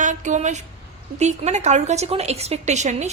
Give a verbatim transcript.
কেউ আমার বিগ মানে কারোর কাছে কোনো এক্সপেকটেশন নেই,